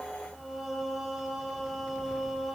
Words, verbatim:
(no speech)